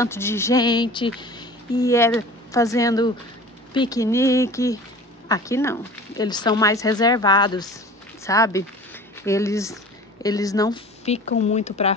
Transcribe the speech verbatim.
tanto de gente e é fazendo piquenique. Aqui não, eles são mais reservados, sabe? Eles, eles não ficam muito para